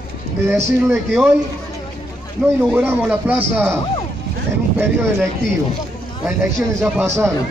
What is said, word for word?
de decirle que hoy no inauguramos la plaza en un periodo electivo. Las elecciones ya pasaron.